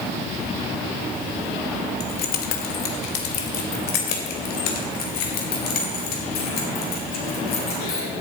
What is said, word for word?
(no speech)